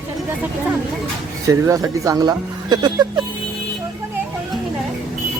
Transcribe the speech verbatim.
शरीरासाठी चांगला शरीरासाठी चांगला